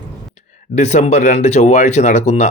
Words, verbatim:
December രണ്ട് ചൊവ്വാഴ്ച നടക്കുന്ന